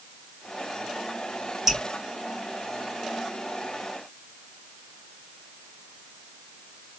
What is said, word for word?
(no speech)